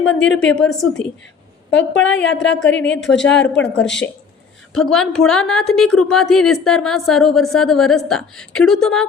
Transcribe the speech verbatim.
મંદિર પેપર સુધી પગપાળા યાત્રા કરીને ધ્વજા અર્પણ કરશે। ભગવાન ભોળાનાથની કૃપાથી વિસ્તારમાં સારો વરસાદ વરસતા ખેડૂતોમાં